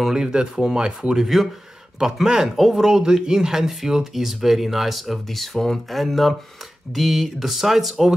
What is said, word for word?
I'll leave that for my full review. But man, overall the in-hand feel is very nice of this phone, and uh, the the sides over